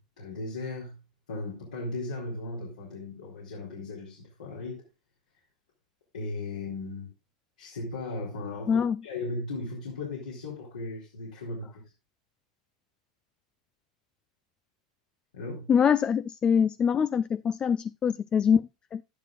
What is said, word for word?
Tu as le désert, enfin, pas le désert, mais vraiment, t'as- enfin, t'as une- on va dire un paysage aussi de fois aride. Et je sais pas, enfin, en fait, Waouh! il y avait tout. Il faut que tu me poses des questions pour que je te décrive un peu plus. Allô? Ouais, ça c'est c'est marrant, ça me fait penser un petit peu aux États-Unis, en fait.